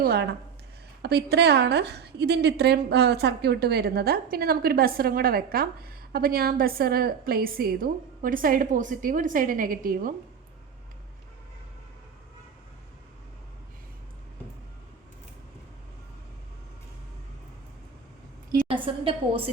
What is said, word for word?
ആണ്. അപ്പോൾ ഇത്രയാണ് ഇതിൻ്റെ ഇത്രയും സർക്യൂട്ട് വരുന്നത്. പിന്നെ നമുക്കൊരു ബസറും കൂടെ വെക്കാം. അപ്പോൾ ഞാൻ ബസർ പ്ലേസ് ചെയ്തു. ഒരു സൈഡ് പോസിറ്റീവ്, ഒരു സൈഡ് നെഗറ്റീവും. ഈ ബസറിൻ്റെ പോസിറ്റീവ്